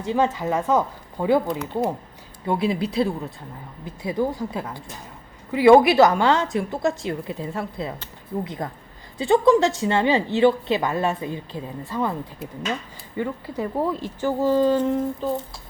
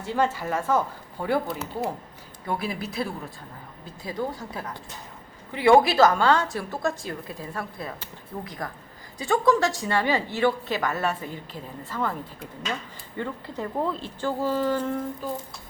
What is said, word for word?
하지만 잘라서 버려버리고, 여기는 밑에도 그렇잖아요. 밑에도 상태가 안 좋아요. 그리고 여기도 아마 지금 똑같이 이렇게 된 상태예요. 여기가 이제 조금 더 지나면 이렇게 말라서 이렇게 되는 상황이 되거든요. 이렇게 되고, 이쪽은 또